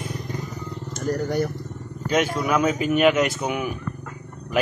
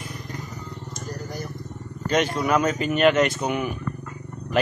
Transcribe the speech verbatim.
Dali ra kayo. Guys, kung na may pinya guys, kung